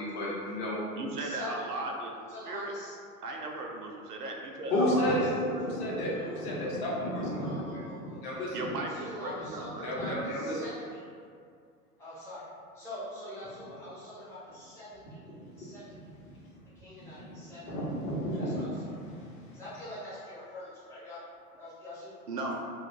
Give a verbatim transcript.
but you know, you said that out loud. The spirit, I ain't never heard a Muslim say that. You Who said that? Who said that? Who said that? Stop the music. Now listen. Your mic is correct. Now, now, now listen. I'm sorry. So, so y'all, so I was talking about the seven people, the seven, the Canaanites, seven. That's what I was talking about. Because I feel like that's being referred to, right, y'all? Y'all see? No.